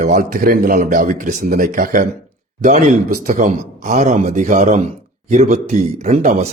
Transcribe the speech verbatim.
வாழ்த்துகிறேன். இந்த நாள் நம்முடைய ஆவிக்குரிய சிந்தனைக்காக தானியேலின் புஸ்தகம் ஆறாம் அதிகாரம் இருபத்தி இரண்டாம்